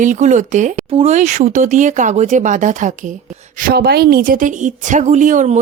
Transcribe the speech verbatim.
এগুলোতে পুরোই সুতো দিয়ে কাগজে বাঁধা থাকে। সবাই নিজেদের ইচ্ছাগুলি ওর